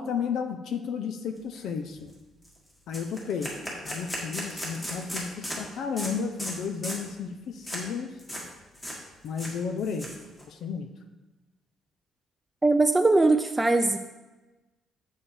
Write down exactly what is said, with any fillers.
Também dá um título de sexto senso. Aí eu topei. Meu filho, assim, difícil pra caramba, foram dois anos assim, dificílimos, mas eu adorei, gostei muito. É, mas todo mundo que faz